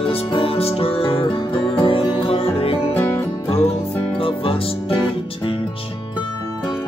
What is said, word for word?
This master in learning, both of us do teach.